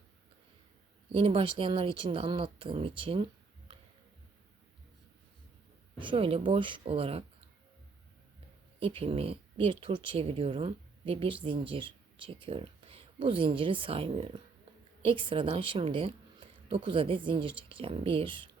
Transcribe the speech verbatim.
Yeni başlayanlar için de anlattığım için şöyle boş olarak ipimi bir tur çeviriyorum ve bir zincir çekiyorum. Bu zinciri saymıyorum. Ekstradan şimdi dokuz adet zincir çekeceğim. bir